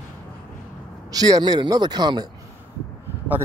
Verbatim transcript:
She had made another comment.